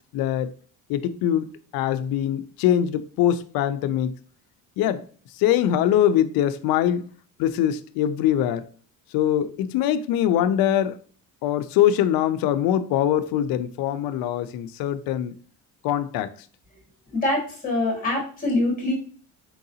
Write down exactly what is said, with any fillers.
that etiquette has been changed post-pandemic. Yet saying hello with a smile persists everywhere. So it makes me wonder, or social norms are more powerful than formal laws in certain context. That's uh, absolutely